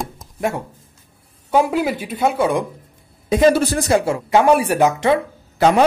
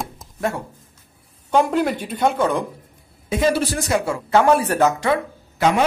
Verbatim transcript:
দেখো কমপ্লিমেন্টারি একটু খেয়াল করো, এখানে দুটো সেন্টেন্স খেয়াল করো। Kamal is a doctor, Kamal